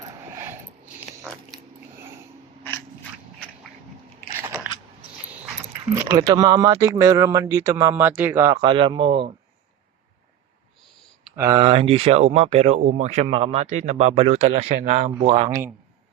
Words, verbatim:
Ito mamatik, meron naman dito mamatik. Akala mo uh, hindi siya umang, pero umang siya makamatik. Nababalutan lang siya ng buhangin.